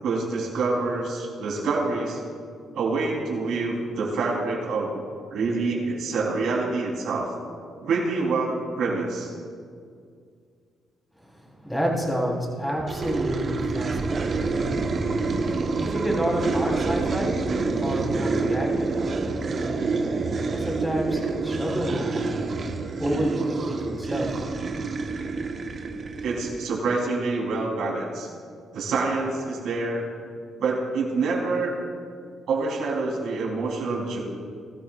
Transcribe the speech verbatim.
whose discovers, discoveries a way to weave the fabric of really itself, reality itself. Pretty well premise. That sounds absolutely fascinating. Is it a lot of hard sci-fi or more practical? Sometimes I struggle with overly technical stuff. It's surprisingly well balanced. The science is there, but it never overshadows the emotional joy